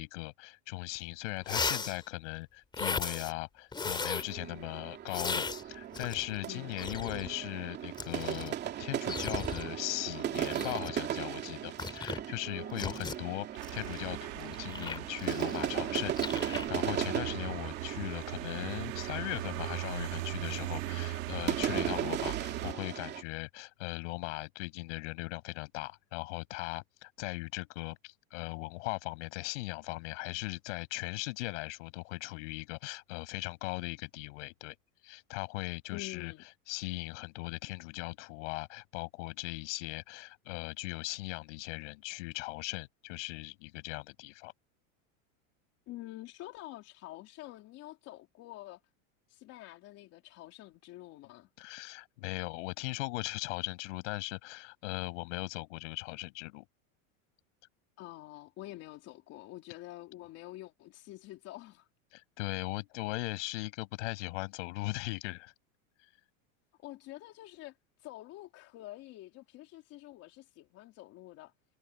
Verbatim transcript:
一个中心，虽然他现在可能地位啊，呃，没有之前那么高了，但是今年因为是那个天主教的喜年吧，好像叫我记得，就是会有很多天主教徒今年去罗马朝圣。然后前段时间我去了，可能三月份吧，还是二月份去的时候，呃，去了一趟罗马，我会感觉呃罗马最近的人流量非常大，然后它在于这个。呃，文化方面，在信仰方面，还是在全世界来说，都会处于一个呃非常高的一个地位。对，它会就是吸引很多的天主教徒啊，嗯、包括这一些呃具有信仰的一些人去朝圣，就是一个这样的地方。嗯，说到朝圣，你有走过西班牙的那个朝圣之路吗？没有，我听说过这个朝圣之路，但是呃我没有走过这个朝圣之路。哦，我也没有走过，我觉得我没有勇气去走。对，我我也是一个不太喜欢走路的一个人。我觉得就是走路可以，就平时其实我是喜欢走路的，